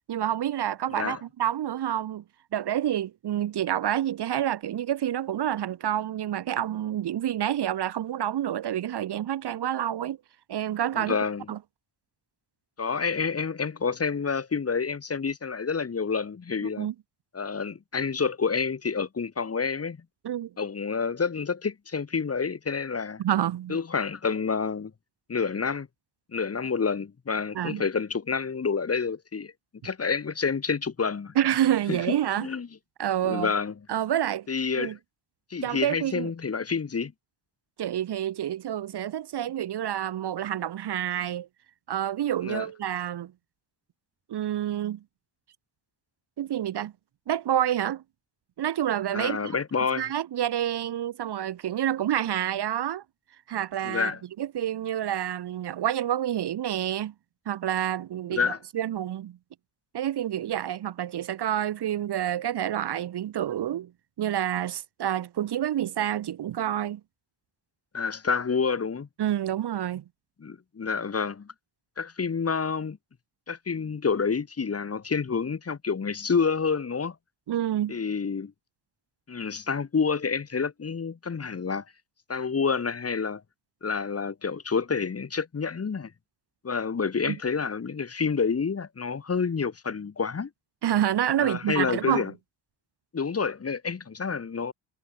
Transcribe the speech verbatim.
Nhưng mà hông biết là có phải là Đó. đóng nữa hông? Đợt đấy thì, ừm, chị đọc á thì chị thấy là, kiểu như, cái phim đó cũng rất là thành công, nhưng mà cái ông diễn viên đấy thì ổng lại không muốn đóng nữa, tại vì cái thời gian hóa trang quá lâu ấy. Em có coi cái phim đó Vâng. hông? Có, em em em em có xem, ơ, phim đấy, em xem đi xem lại rất là nhiều lần, bởi vì là, Ừm. ờ, anh ruột của em thì ở cùng phòng với em ấy, Ừm. ổng, ờ, rất rất thích xem phim đấy, thế nên là Ờ. cứ khoảng tầm, ờ, nửa năm nửa năm một lần, và À. cũng phải gần chục năm đổ lại đây rồi thì chắc là em cũng xem trên chục lần rồi. Vậy á hả? Ừ, Vâng, ờ, với lại, thì, ờ, ừm, chị trong thì cái hay phim xem thể loại phim gì? Chị thì chị thường sẽ thích xem, ví dụ như là một là hành động hài, ờ, ví dụ như Dạ. là, ừm cái phim gì ta? Bad Boys hả? Nói chung là về mấy À, Bad cảnh Boys. sát da đen, xong rồi, kiểu như là, cũng hài hài đó. Hoặc là Dạ. những cái phim như là, ừm, Quá nhanh quá nguy hiểm nè, hoặc là, ừm, Biệt đội Dạ. siêu anh hùng, mấy cái phim kiểu vậy. Hoặc là chị sẽ coi phim về cái thể loại viễn tưởng như là s ờ, Cuộc chiến bán vì sao chị cũng coi. À, Star Wars, đúng không? Ừm, đúng rồi. Ừm, dạ vâng. Các phim, ơ, các phim kiểu đấy thì là nó thiên hướng theo kiểu ngày xưa hơn, đúng không? Ừm. Thì, ừm, Star Wars thì em thấy là cũng căn bản là Star Wars này, hay là là là, kiểu, Chúa tể những chiếc nhẫn này, và bởi vì em Ừm. thấy là những cái phim đấy á nó hơi nhiều phần quá. À, nó nó bị Ờ, hay là dài, đúng cái gì hông? ạ? Đúng rồi, n em cảm giác là nó